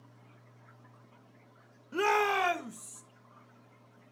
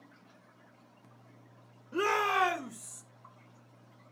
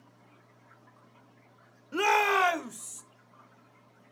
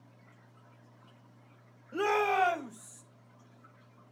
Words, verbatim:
Loose!